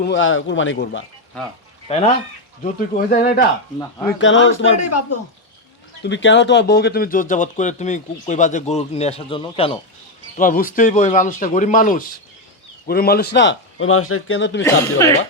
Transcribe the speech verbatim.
কুরবানি করবা হ্যাঁ তাই না যৌতুক হয়ে যায় না এটা তুমি কেন তোমার তুমি কেন তোমার বউকে তুমি জোর জবত করে তুমি কইবা যে গরু নিয়ে আসার জন্য কেন তোমার বুঝতেই ওই মানুষটা গরিব মানুষ গরিব মানুষ না ওই মানুষটা কেন তুমি চাপ দিবা বাবা